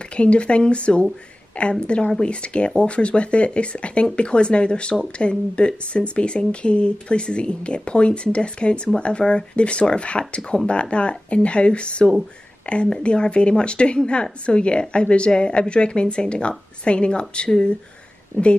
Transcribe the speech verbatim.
kind of thing. So um, there are ways to get offers with it. It's, I think because now they're stocked in Boots and Space N K, places that you can get points and discounts and whatever, they've sort of had to combat that in-house. So um, they are very much doing that. So yeah, I would uh, I would recommend signing up signing up to their